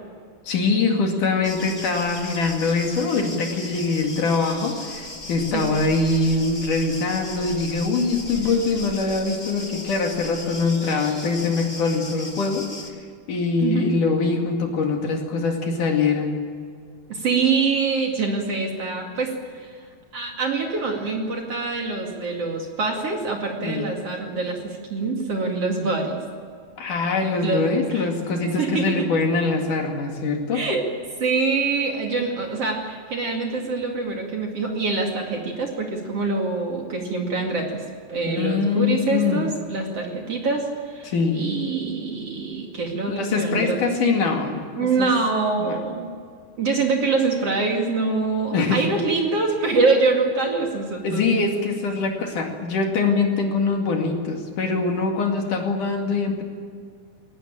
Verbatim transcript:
Sí, justamente estaba mirando eso, ahorita que llegué del trabajo, estaba ahí revisando y dije, uy, estoy volviendo, no la había visto porque claro, hace rato no entraba, entonces se me actualizó el juego y Ujú. lo vi junto con otras cosas que salieron. Sí, yo no sé, está, pues a, a mí lo que más me importaba de los de los pases, aparte de las Sí. ar- de las skins, son los bodies. Ay, los Lo- bebés, los cositos que se le ponen a las armas, ¿cierto? Sí, yo, o sea, generalmente eso es lo primero que me fijo. Y en las tarjetitas, porque es como lo que siempre dan gratis. Eh, los goodies estos, Mm, las tarjetitas. sí. ¿Y qué es lo otro Los que me sprays lo- casi no. Esos, no. No. Yo siento que los sprays no. Hay unos lindos, pero yo nunca los uso, Sí, es entonces. que esa es la cosa. Yo también tengo unos bonitos, pero uno cuando está jugando y empieza